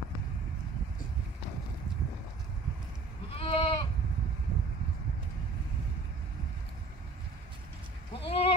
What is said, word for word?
(no speech)